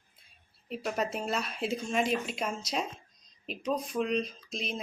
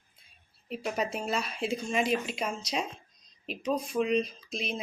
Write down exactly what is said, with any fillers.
இப்போ பார்த்தீங்களா, இதுக்கு முன்னாடி எப்படி காமிச்சேன், இப்போது ஃபுல் க்ளீன்